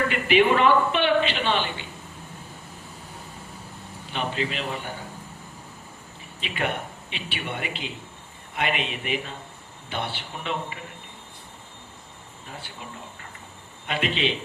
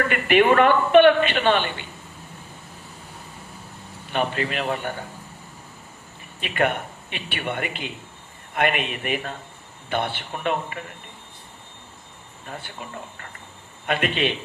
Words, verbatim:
దేవుని ఆత్మ లక్షణాలు ఇవి. నా ప్రియమైన వాళ్ళారా, ఇక ఇట్టి వారికి ఆయన ఏదైనా దాచకుండా ఉంటాడండి, దాచకుండా ఉంటాడు. అందుకే